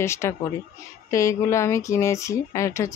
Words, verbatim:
চেষ্টা করি। তো এইগুলো আমি কিনেছি। আর এটা হচ্ছে